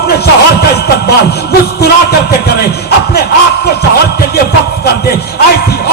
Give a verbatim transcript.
अपने शौहर का इस्तेमाल मुस्कुरा करके करें, अपने आप को शौहर के लिए वक्फ कर दे। ऐसी